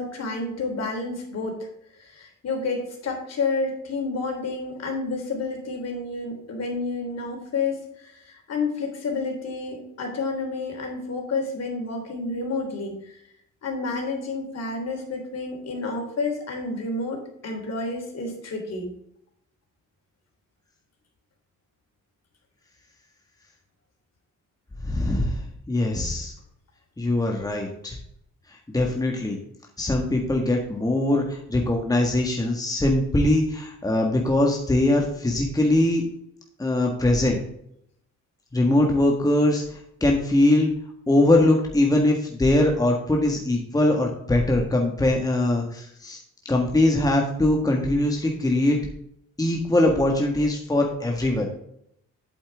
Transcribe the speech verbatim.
trying to balance both. You get structure, team bonding, and visibility when you when you in office, and flexibility, autonomy, and focus when working remotely, and managing fairness between in office and remote employees is tricky. Yes, you are right. Definitely. Some people get more recognition simply uh, because they are physically uh, present. Remote workers can feel overlooked even if their output is equal or better. Compa- uh, companies have to continuously create equal opportunities for everyone.